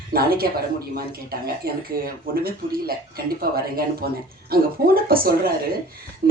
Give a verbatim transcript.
நாளைக்கே வர முடியுமான்னு கேட்டாங்க. எனக்கு ஒன்றுமே புரியல. கண்டிப்பாக வரேங்கன்னு போனேன். அங்கே போனப்போ சொல்கிறாரு,